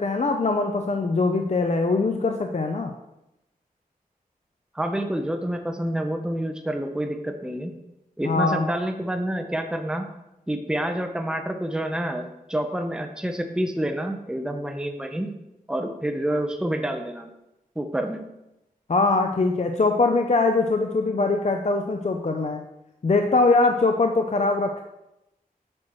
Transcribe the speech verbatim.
है ना, अपना मनपसंद जो भी तेल है वो यूज कर सकते हैं ना। हाँ बिल्कुल, जो तुम्हें पसंद है वो तुम यूज कर लो, कोई दिक्कत नहीं है। इतना सब हाँ डालने के बाद ना क्या करना कि प्याज और टमाटर को जो है ना चॉपर में अच्छे से पीस लेना, एकदम महीन महीन, और फिर जो है उसको भी डाल देना कुकर में। हाँ हाँ, ठीक है। चॉपर में क्या है, जो छोटी छोटी बारीक काटता है उसमें चॉप करना है। देखता हूँ यार, चॉपर तो खराब रख